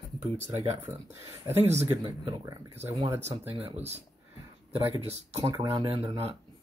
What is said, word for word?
boots that I got for them. I think this is a good middle ground because I wanted something that was that I could just clunk around in. They're not